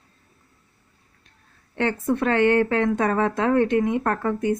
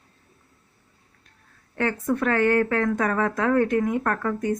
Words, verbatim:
eggs fry అయిపోయిన తర్వాత వీటిని పక్కకు తీసి